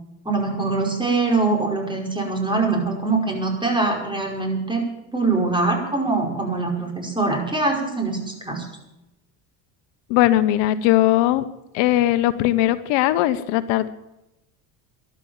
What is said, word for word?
o a lo mejor grosero, o lo que decíamos, ¿no? A lo mejor como que no te da realmente tu lugar como, como la profesora. ¿Qué haces en esos casos? Bueno, mira, yo eh, lo primero que hago es tratar